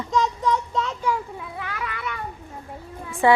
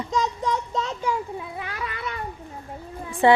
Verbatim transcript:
సరే